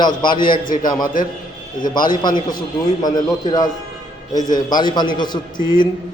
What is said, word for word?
বাড়ি এক যেটা আমাদের এই যে বাড়ি পানি কচু দুই মানে লতিরাজ এই যে বাড়ি পানি কচু তিন